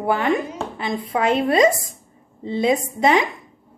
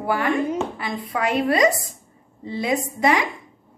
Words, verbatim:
one and five is less than